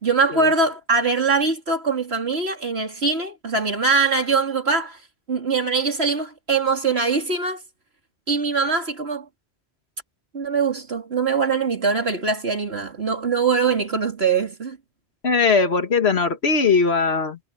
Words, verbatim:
Yo me Sí. acuerdo haberla visto con mi familia en el cine, o sea, mi hermana, yo, mi papá, m- mi hermana y yo salimos emocionadísimas y mi mamá así como, no me gustó, no me vuelvan a invitar a una película así animada, no, no vuelvo a venir con ustedes. Eh, ¿por qué tan hortiva?